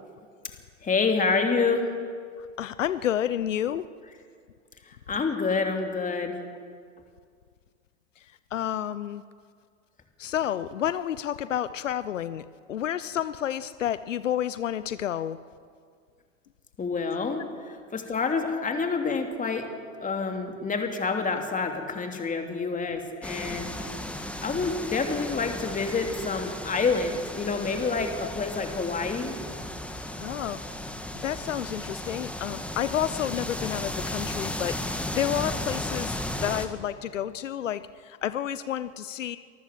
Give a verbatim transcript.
Hey, how are you? Uh, I'm good, and you? I'm good, I'm good. Um, so, why don't we talk about traveling? Where's some place that you've always wanted to go? Well, for starters, I never been quite, um, never traveled outside the country of the U S, and I would definitely like to visit some islands, you know, maybe like a place like Hawaii. Oh, that sounds interesting. Um, I've also never been out of the country, but there are places that I would like to go to. Like, I've always wanted to see.